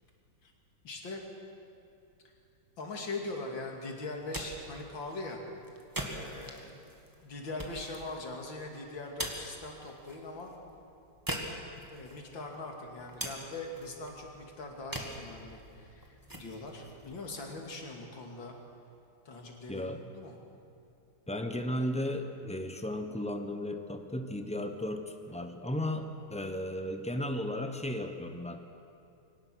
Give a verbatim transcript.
İşte ama şey diyorlar yani D D R beş hani pahalı ya. D D R beş RAM alacağınız yine D D R dört sistem toplayın ama e, miktarını artırın yani RAM'de hızdan çok miktar daha iyi önemli diyorlar. Bilmiyorum sen ne düşünüyorsun bu konuda? Daha önce deneyimledin mi? Ben genelde e, şu an kullandığım laptopta D D R dört var ama e, genel olarak şey yapıyorum ben.